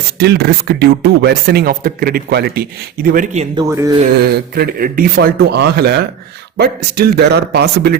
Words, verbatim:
still risk due to worsening of the credit quality. இது வரைக்கும் எந்த ஒரு டிஃபால்ட்டும் ஆகல, but still there are possibilities